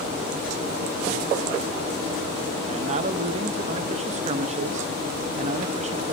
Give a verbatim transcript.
not alluding to unofficial skirmishes and unofficial